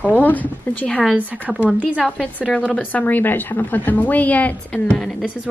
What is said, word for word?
cold. Then she has a couple of these outfits that are a little bit summery, but I just haven't put them away yet. And then this is